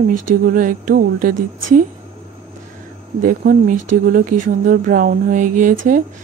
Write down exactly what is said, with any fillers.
মিষ্টিগুলো একটু উল্টে দিচ্ছি। দেখুন মিষ্টিগুলো কি সুন্দর ব্রাউন হয়ে গিয়েছে।